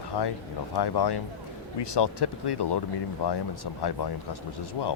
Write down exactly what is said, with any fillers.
High, you know, high volume. We sell typically to low to medium volume and some high volume customers as well.